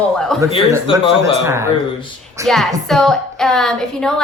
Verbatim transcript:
Bolo. Look Here's for the, the look Bolo for the tag. Rouge. Yeah, so um, if you know